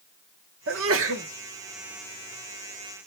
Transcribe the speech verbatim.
(no speech)